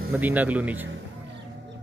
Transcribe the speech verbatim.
Medina colony च।